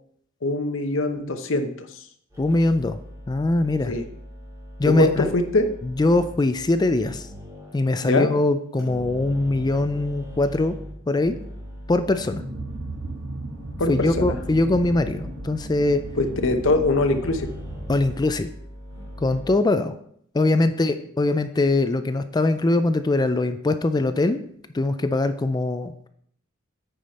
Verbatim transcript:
Un millón doscientos. Un millón dos. Ah, mira. Sí. Yo me, ¿Cuánto fuiste? Yo fui siete días y me salió ¿Ya? como un millón cuatro por ahí por persona. Por fui, persona. Yo con, fui yo con mi marido. Entonces. Fuiste todo un all inclusive. All inclusive. Con todo pagado. Obviamente, obviamente lo que no estaba incluido, ponte tú, eran los impuestos del hotel, que tuvimos que pagar como